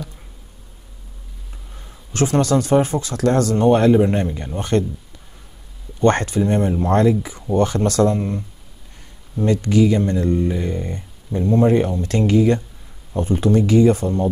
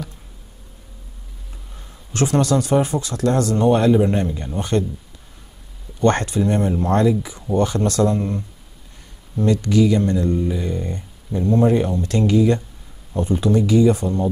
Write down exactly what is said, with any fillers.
وشوفنا مثلا فايرفوكس هتلاحظ ان هو اقل برنامج، يعني واخد واحد في المية من المعالج، واخد مثلا مية جيجا من من الميموري او ميتين جيجا او تلتمية جيجا. فالموضوع